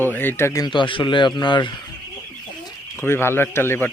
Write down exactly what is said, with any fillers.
তো এইটা কিন্তু আসলে আপনার খুবই ভালো একটা লেবার